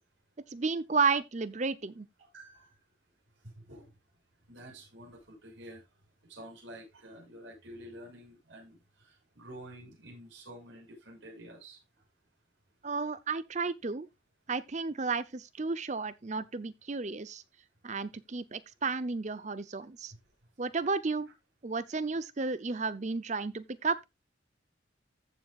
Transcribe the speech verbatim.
It's been quite liberating. That's wonderful to hear. It sounds like uh, you're actively learning and growing in so many different areas. Uh, I try to. I think life is too short not to be curious and to keep expanding your horizons. What about you? What's a new skill you have been trying to pick up?